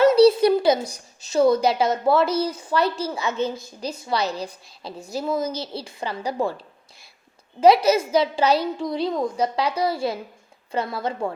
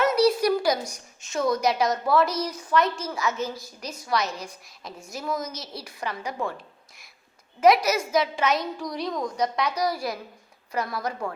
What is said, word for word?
All these symptoms show that our body is fighting against this virus and is removing it from the body. That is the trying to remove the pathogen from our body.